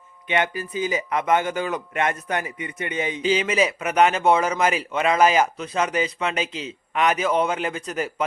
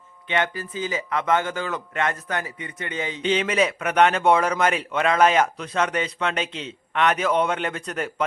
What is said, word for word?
ക്യാപ്റ്റൻസിയിലെ അപാകതകളും രാജസ്ഥാന് തിരിച്ചടിയായി. ടീമിലെ പ്രധാന ബൗളർമാരിൽ ഒരാളായ തുഷാർ ദേശ്പാണ്ഡെയ്ക്ക് ആദ്യ ഓവർ ലഭിച്ചത്